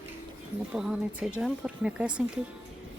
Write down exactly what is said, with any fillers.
Непоганий цей джемпер, м'якесенький.